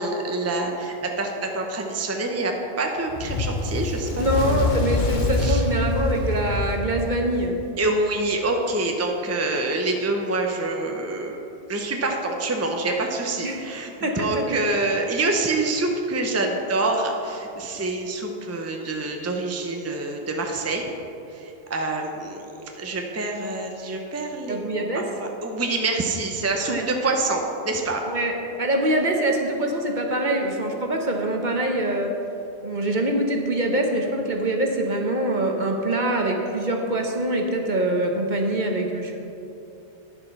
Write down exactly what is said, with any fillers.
la la tarte tatin traditionnelle, il y a pas de crème chantilly, je sais pas Non, non, non, mais c'est ça se mange généralement avec de la glace vanille. Et oui, OK, donc heu, les deux, moi, je je suis partante, je mange, il y a pas de souci. Donc heu, il y a aussi une soupe que j'adore, c'est une soupe, heu, de d'origine, heu, de Marseille. Hem, je perds, heu, je perds La les mots bouillabaisse? parfois. Oui, merci, c'est la soupe de Ouais. poisson, n'est-ce pas? Ouais, bah, la bouillabaisse et la soupe de poisson, c'est pas pareil. Enfin, je crois pas que ce soit vraiment pareil, heu, bon, j'ai jamais goûté de bouillabaisse, mais je crois que la bouillabaisse, c'est vraiment, heu, un plat avec plusieurs poissons et peut-être, heu, accompagné avec, heu, je